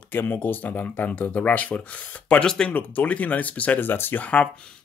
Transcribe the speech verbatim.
get more goals than, than, than the, the Rashford. But I just think, look, the only thing that needs to be said is that you have